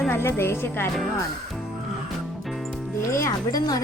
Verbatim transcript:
നല്ല ദേഷ്യക്കാരനുമാണ്. ദേ അവിടെ നിന്ന്